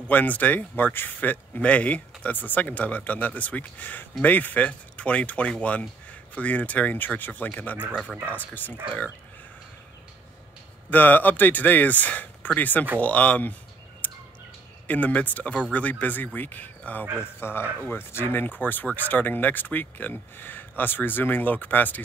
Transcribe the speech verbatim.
Wednesday, March fifth, May, that's the second time I've done that this week, May fifth, twenty twenty-one, for the Unitarian Church of Lincoln. I'm the Reverend Oscar Sinclair. The update today is pretty simple. Um, in the midst of a really busy week, uh, with, uh, with G M I N coursework starting next week and us resuming low capacity